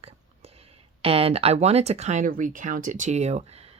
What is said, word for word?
And I wanted to kind of recount it to you